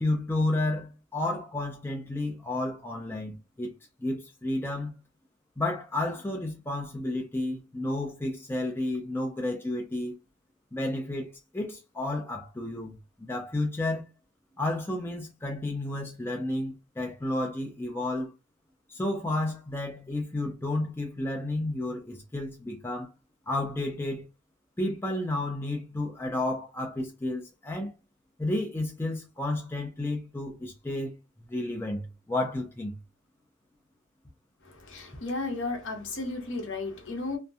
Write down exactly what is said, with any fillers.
tutor or constantly all online. It gives freedom but also responsibility, no fixed salary, no gratuity, benefits. It's all up to you. The future also means continuous learning, technology evolve so fast that if you don't keep learning, your skills become outdated. People now need to adopt up skills and re-skills constantly to stay relevant. What do you think? Yeah, you're absolutely right. You know,